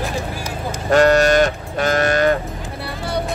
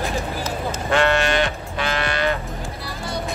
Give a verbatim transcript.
Uh, uh,